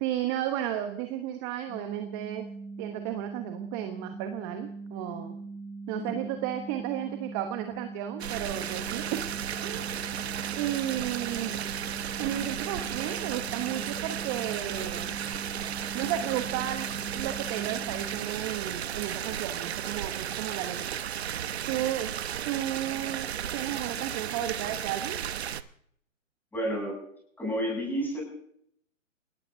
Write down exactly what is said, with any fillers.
Sí, no, bueno, This Is Me Trying, obviamente siento que es una canción como que más personal, como, no sé si tú te sientas identificado con esa canción, pero yo sí. Y en el disco sí, me gusta mucho porque, no sé, me gusta lo que Taylor está diciendo en, en esa canción, no sé cómo, es como la letra. ¿Tú, tú tienes alguna canción favorita de este álbum? Bueno, como bien dijiste,